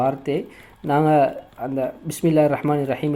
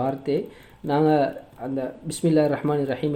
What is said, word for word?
வார்த்தை நாங்கள் அந்த பிஸ்மில்லாஹிர் ரஹ்மானிர் ரஹீம்